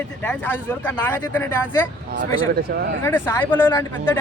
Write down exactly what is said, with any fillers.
Dance as usual, కానీ Naga Chaitanya డాన్సే special. ఎందుకంటే సాయి పల్లవి లాంటి పెద్ద